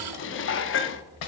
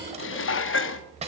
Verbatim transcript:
(no speech)